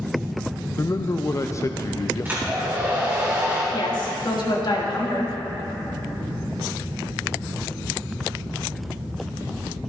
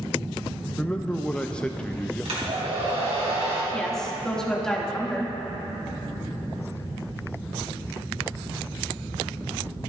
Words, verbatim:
Remember what I said to you yesterday? Yes, those who have died of hunger.